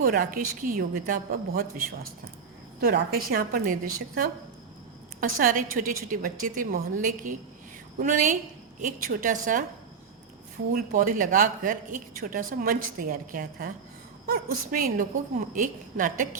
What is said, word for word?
को राकेश की योग्यता पर बहुत विश्वास था। तो राकेश यहाँ पर निर्देशक था और सारे छोटे छोटे बच्चे थे मोहल्ले की। उन्होंने एक छोटा सा फूल पौधे लगाकर एक छोटा सा मंच तैयार किया था और उसमें इन लोगों को एक नाटक